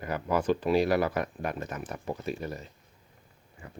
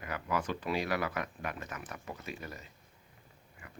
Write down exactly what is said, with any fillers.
นะครับพอสุดตรงนี้แล้วเราก็ดันไปตามตามปกติได้เลยนะครับ